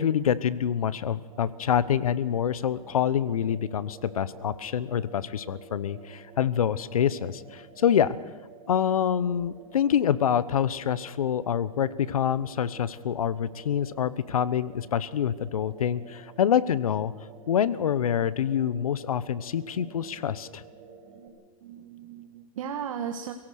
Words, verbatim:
really get to do much of, of chatting anymore, so calling really becomes the best option or the best resort for me at those cases. So yeah, um, thinking about how stressful our work becomes, how stressful our routines are becoming, especially with adulting, I'd like to know, when or where do you most often see people stressed? Yeah,